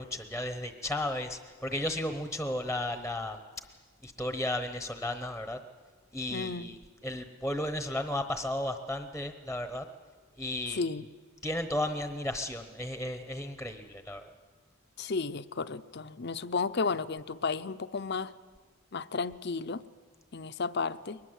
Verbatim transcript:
mucho, ya desde Chávez, porque yo sigo mucho la, la historia venezolana, ¿verdad? Y mm. el pueblo venezolano ha pasado bastante, la verdad, y sí. tienen toda mi admiración, es, es, es increíble, la verdad. Sí, es correcto. Me supongo que, bueno, que en tu país es un poco más, más tranquilo en esa parte,